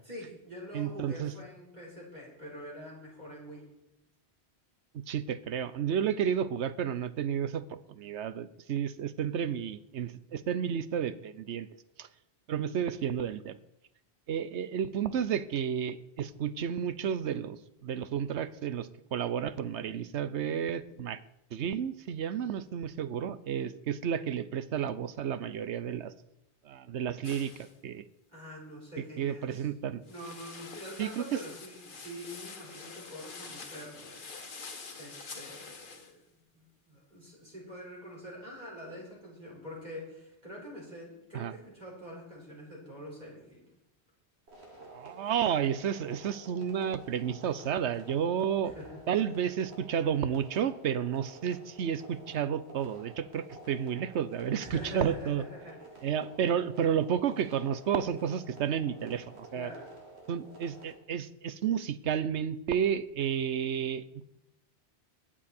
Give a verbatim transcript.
Sí, yo lo jugué Entonces, fue en P S P, pero era mejor en Wii. sí te creo. Yo lo he querido jugar, pero no he tenido esa oportunidad. Sí, es- está entre mi, en- está en mi lista de pendientes, pero me estoy desviando del tema. Eh, eh, el punto es de que escuché muchos de los, de los soundtracks en los que colabora con María Elizabeth McGuinn, se llama, no estoy muy seguro, es, que es la que le presta la voz a la mayoría de las, ah, de las líricas que, Ah, no sé que, quién que es. presentan. No, no, no estoy al Sí, creo tanto, que pero es, sí, sí me imagino que puedo reconocer. Este. Sí podría reconocer. Ah, la de esa canción. Porque creo que me sé. Creo que he ajá. escuchado todas las canciones de todos los Silent Hill. Oh, esa es, esa es una premisa osada. Yo tal vez he escuchado mucho, pero no sé si he escuchado todo. De hecho, creo que estoy muy lejos de haber escuchado todo. Eh, pero, pero lo poco que conozco son cosas que están en mi teléfono. O sea, Claro. son- es, es, es musicalmente eh,